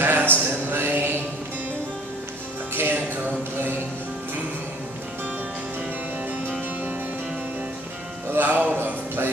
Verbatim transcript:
past in vain. I can't complain. Mm. Well, out of place.